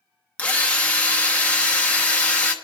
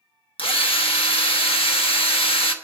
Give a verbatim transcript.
(no speech)